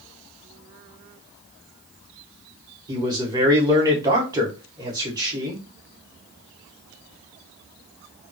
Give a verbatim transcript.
"He was a very learned doctor," answered she.